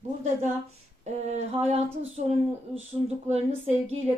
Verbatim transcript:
Burada da e, hayatın sorun, sunduklarını sevgiyle